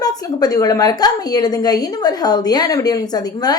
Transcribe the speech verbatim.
பாக்ஸ்ல பதிவுகளை மறக்காம எழுதுங்க. இன்னும் ஒரு ஹெல்தியான வீடியோவில் சந்திக்கும் வரை